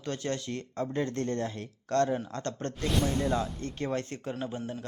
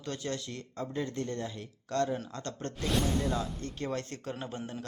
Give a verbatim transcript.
महत्त्वाची अशी अपडेट दिलेली आहे, कारण आता प्रत्येक महिलेला ई के वाय सी करणं बंधनकारक